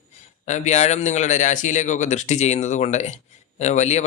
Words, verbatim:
വ്യാഴം നിങ്ങളുടെ രാശിയിലേക്കൊക്കെ ദൃഷ്ടി ചെയ്യുന്നത് കൊണ്ട് വലിയ